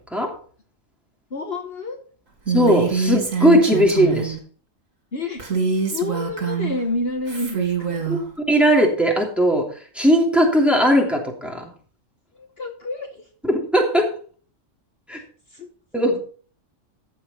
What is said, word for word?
かそう、すっごい厳しいんです。Please welcome free will. 見られて、あと、品格があるかとか。品格すごい。